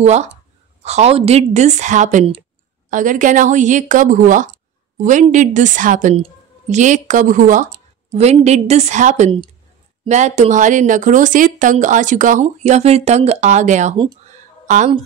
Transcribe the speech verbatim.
हुआ? How did this happen? अगर कहना हो ये कब हुआ, व्हेन डिड दिस हैपन? ये कब हुआ, व्हेन डिड दिस हैपन? मैं तुम्हारे नखरों से तंग आ चुका हूँ या फिर तंग आ गया हूँ। I am